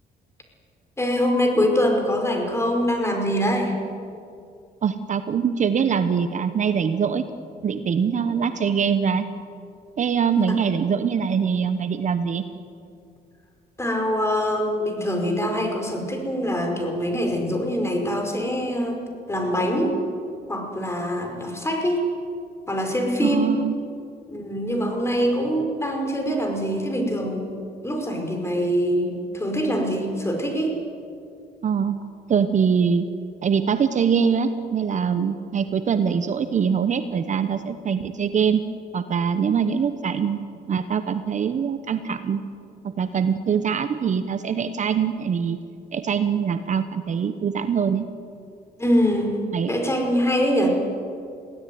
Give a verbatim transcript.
Ê, hôm nay cuối tuần có rảnh không? Đang làm gì đây? Ôi, tao cũng chưa biết làm gì cả, nay rảnh rỗi, định tính uh, lát chơi game ra. Thế uh, mấy ngày rảnh rỗi như này thì uh, mày định làm gì? Tao ờ, bình thường thì tao hay có sở thích là kiểu mấy ngày rảnh rỗi như này tao sẽ ờ, làm bánh hoặc là đọc sách ấy, hoặc là xem Ờ, phim. Ừ, nhưng mà hôm nay cũng đang chưa biết làm gì. Thế bình thường lúc rảnh thì mày thường thích làm gì? Sở thích ấy? ờ, Thường thì tại vì tao thích chơi game á, nên là ngày cuối tuần rảnh rỗi thì hầu hết thời gian tao sẽ dành để chơi game, hoặc là nếu mà những lúc rảnh mà tao cảm thấy căng thẳng hoặc là cần thư giãn thì tao sẽ vẽ tranh, tại vì vẽ tranh làm tao cảm thấy thư giãn hơn ấy. Ừ, Mày vẽ tranh hay đấy nhỉ?